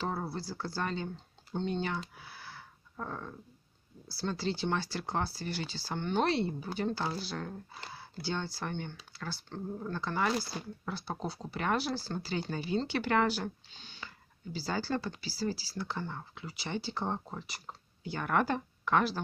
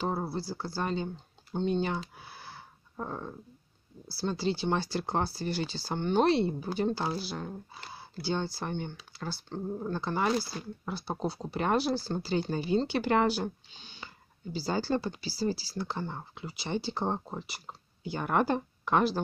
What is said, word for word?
которую вы заказали у меня. Смотрите мастер-классы, вяжите со мной, и будем также делать с вами на канале распаковку пряжи, смотреть новинки пряжи. Обязательно подписывайтесь на канал, включайте колокольчик. Я рада каждому.